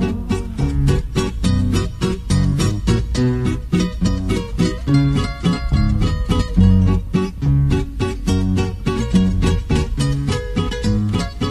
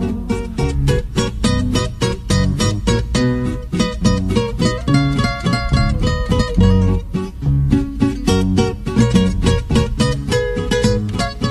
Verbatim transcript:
(no speech)